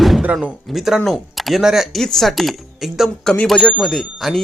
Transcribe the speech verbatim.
मित्रांनो मित्रांनो येणाऱ्या ईदसाठी एकदम कमी बजेटमध्ये आणि